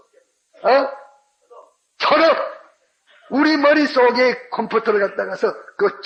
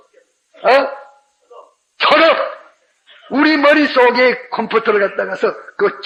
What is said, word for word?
어? 서로 우리 머릿속에 컴퓨터를 갖다가서 그